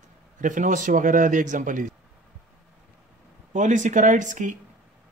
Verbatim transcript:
रेफिनोस वगैरह दी एग्जांपल ही। पॉलीसेकेराइड्स की